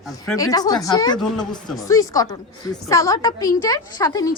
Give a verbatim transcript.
আর ফেব্রিক্সটা হাতে ধরলে বুঝতে পারবে সুইস কটন সালোয়ারটা প্রিন্টেড সাথে নিচে